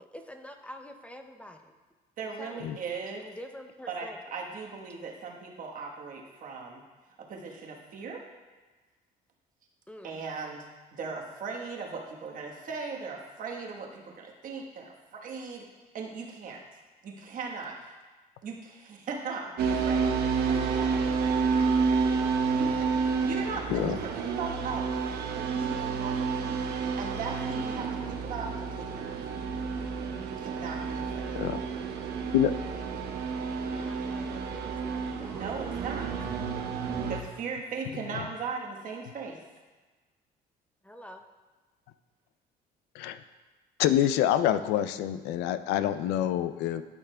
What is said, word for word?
It's enough out here for everybody. There really is, different but I, I do believe that some people operate from a position of fear. Mm. And they're afraid of what people are going to say. They're afraid of what people are going to think. They're afraid. And you can't. You cannot. You cannot be afraid. You're not living for anybody else. And that's what you have to think about. You cannot be afraid. Yeah. You know. No, it's not. Because fear and faith cannot reside in the same space. Hello. Tanisha, I've got a question, and I, I don't know if